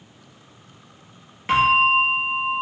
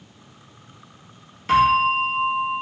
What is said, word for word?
(no speech)